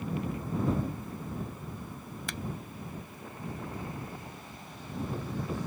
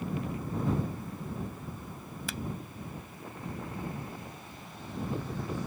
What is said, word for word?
(no speech)